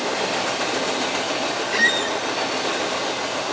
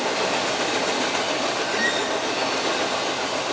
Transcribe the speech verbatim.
(no speech)